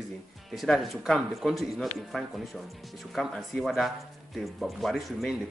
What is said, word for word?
They say that they should come. The country is not in fine condition. They should come and see whether the Buhari should remain the